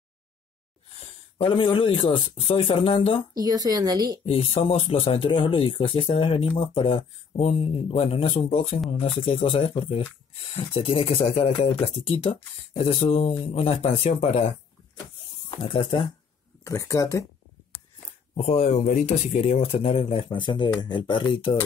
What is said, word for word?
Hola amigos lúdicos, soy Fernando. Y yo soy Analí. Y somos los aventureros lúdicos. Y esta vez venimos para un... Bueno, no es un boxing, no sé qué cosa es porque se tiene que sacar acá del plastiquito. Esta es un, una expansión para... Acá está. Rescate. Un juego de bomberitos y queríamos tener en la expansión del perrito.